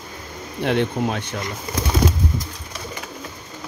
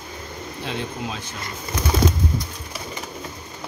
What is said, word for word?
ये देखो माशाल्लाह।